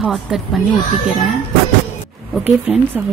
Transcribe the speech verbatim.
Hot cut பண்ணி ஒட்டிக்கிறேன். Okay friends,